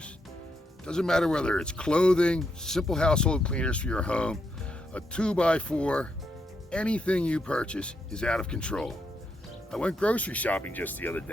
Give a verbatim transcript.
Doesn't matter whether it's clothing, simple household cleaners for your home, a two by four, anything you purchase is out of control. I went grocery shopping just the other day.